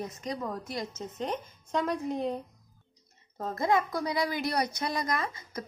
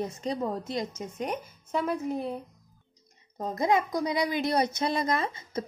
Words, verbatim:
इसके बहुत ही अच्छे से समझ लिए। तो अगर आपको मेरा वीडियो अच्छा लगा तो